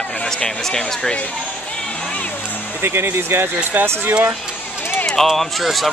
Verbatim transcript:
in this game. This game is crazy. You think any of these guys are as fast as you are? Oh, I'm sure some.